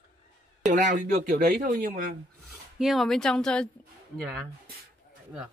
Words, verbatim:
Kiểu nào thì được kiểu đấy thôi nhưng mà nghiêng vào bên trong cho. Dạ. Được.